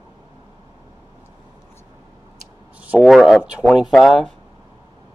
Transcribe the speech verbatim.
four of twenty-five.